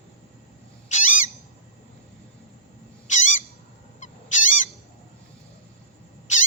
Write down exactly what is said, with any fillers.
(no speech)